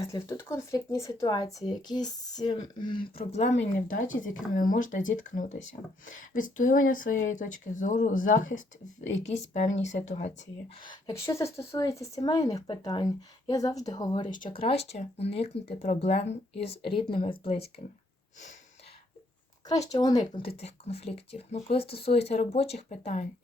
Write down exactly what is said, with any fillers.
Тут конфліктні ситуації, якісь проблеми і невдачі, з якими ви можете зіткнутися. Відстоювання своєї точки зору, захист в якійсь певній ситуації. Якщо це стосується сімейних питань, я завжди говорю, що краще уникнути проблем із рідними, з близькими. Краще уникнути цих конфліктів. Ну, коли стосується робочих питань,